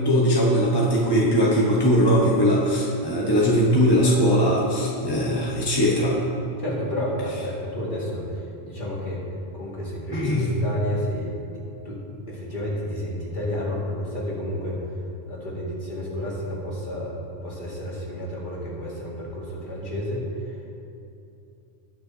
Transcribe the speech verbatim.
Diciamo nella parte in cui è più anche immaturo, no? Che quella eh, della gioventù, della scuola, eh, eccetera. Certo, però eh, tu adesso diciamo che comunque sei cresciuto in Italia, sei, tu effettivamente ti senti italiano, nonostante comunque la tua dedizione scolastica possa, possa essere assimilata a quello che può essere un percorso francese.